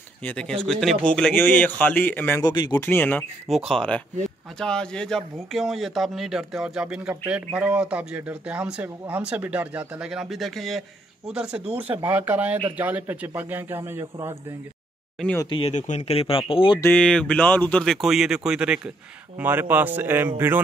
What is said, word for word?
ये देखें, इसको इतनी भूख लगी हुई है, ये खाली मैंगो की गुठली है ना वो खा रहा है। अच्छा, ये जब भूखे हों ये तब नहीं डरते, और जब इनका पेट भरा हुआ तब ये डरते हैं। हमसे हमसे भी डर जाते हैं, लेकिन अभी देखें ये उधर से दूर से भाग कर आए, इधर जाले पे चिपक गए कि हमें ये खुराक देंगे। नहीं होती, ये देखो इनके लिए प्राप्त। ओ देख बिलाल, उधर देखो, ये देखो इधर एक हमारे पास भिड़ो